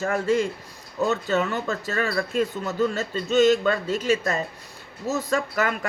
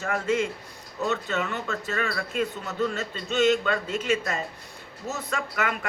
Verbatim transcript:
डाल दे और चरणों पर चरण रखे सुमधुर नृत्य जो एक बार देख लेता है वो सब काम